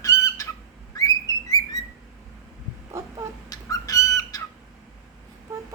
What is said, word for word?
(no speech)